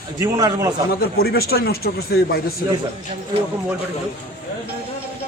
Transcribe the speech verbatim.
জীবন আসবো না, আমাদের পরিবেশটাই নষ্ট করছে এই বাইরের ছিল এরকম